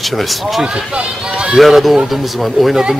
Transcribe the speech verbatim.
Çömez. Çünkü bir arada olduğumuz zaman, oynadığımız